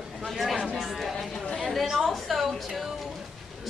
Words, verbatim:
And then also to